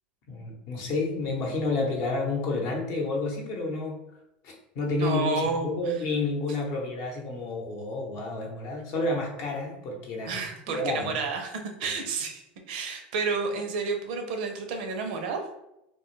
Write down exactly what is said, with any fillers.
Mm, no sé, me imagino le aplicará algún colorante o algo así, pero no, no tenía ningún No, shampoo ni ninguna propiedad así como, oh, wow, es morada. Solo era más cara porque era porque morada. enamorada. Sí. Pero, ¿en serio, pero por dentro también era morado?